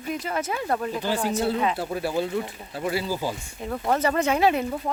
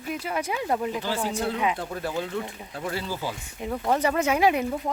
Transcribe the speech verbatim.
ব্রিজও আছে, ডাবল ডেকারও আছে। Single root, তারপরে ডাবল রুট, তারপর রেইনবো ফলস। রেইনবো ফলস আমরা যাই না, রেইনবো